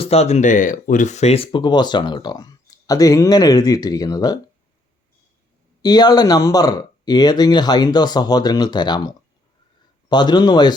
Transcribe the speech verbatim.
ഉസ്താദിൻ്റെ ഒരു ഫേസ്ബുക്ക് പോസ്റ്റാണ് കേട്ടോ. അത് എങ്ങനെ എഴുതിയിട്ടിരിക്കുന്നത്, ഇയാളുടെ നമ്പർ ഏതെങ്കിലും ഹൈന്ദവ സഹോദരങ്ങൾ തരാമോ? പതിനൊന്ന് വയസ്സ്